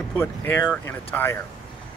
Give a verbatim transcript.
Put air in a tire.